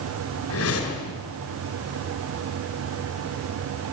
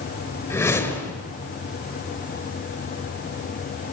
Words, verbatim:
(no speech)